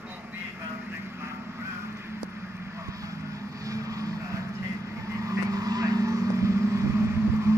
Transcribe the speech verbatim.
(no speech)